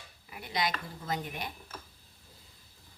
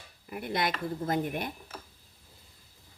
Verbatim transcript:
ನೋಡಿ ಲಾಯ್ಕ್ ಉದುಗು ಬಂದಿದೆ.